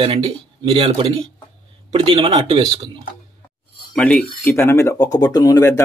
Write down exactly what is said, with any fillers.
అండి మిరియాల పొడిని. ఇప్పుడు దీన్ని మనం అట్టు వేసుకుందాం. మళ్ళీ ఈ పెనం మీద ఒక బొట్టు నూనె వేద్దాం.